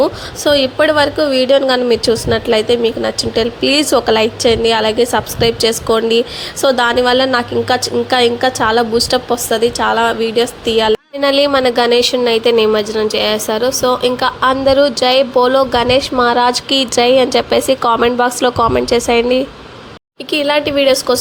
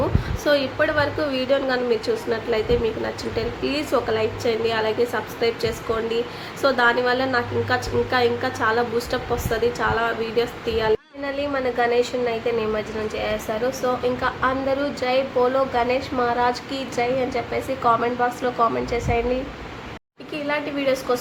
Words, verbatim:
So ఇప్పటి వరకు వీడియోని కానీ మీరు చూసినట్లయితే మీకు నచ్చుంటే ప్లీజ్ ఒక లైక్ చేయండి, అలాగే సబ్స్క్రైబ్ చేసుకోండి. సో దానివల్ల నాకు ఇంకా ఇంకా ఇంకా చాలా బూస్టప్ వస్తుంది, చాలా వీడియోస్ తీయాలి. ఫైనలీ మన గణేష్ని అయితే నిమజ్జనం చేసేసారు. సో ఇంకా అందరూ జై బోలో గణేష్ మహారాజ్కి జై అని చెప్పేసి కామెంట్ బాక్స్లో కామెంట్ చేసేయండి. ఇక ఇలాంటి వీడియోస్ కోసం